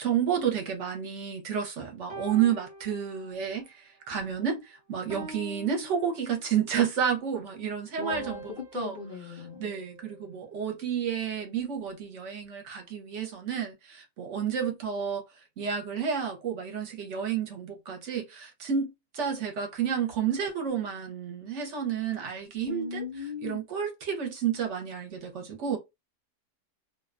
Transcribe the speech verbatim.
정보도 되게 많이 들었어요. 막 어느 마트에 가면은 막 여기는 소고기가 진짜 싸고 막 이런 생활 와 고급 정보부터 정보네요. 네 그리고 뭐 어디에 미국 어디 여행을 가기 위해서는 뭐 언제부터 예약을 해야 하고 막 이런 식의 여행 정보까지 진짜 제가 그냥 검색으로만 해서는 알기 힘든 음. 이런 꿀팁을 진짜 많이 알게 돼 가지고